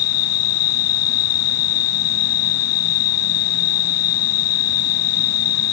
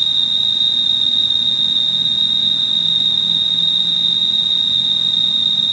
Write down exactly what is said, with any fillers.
(no speech)